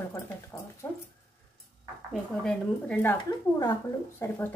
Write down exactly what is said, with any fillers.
కూడా పెట్టుకోవచ్చు. మీకు రెండు రెండు ఆకులు మూడు ఆకులు సరిపోతాయి.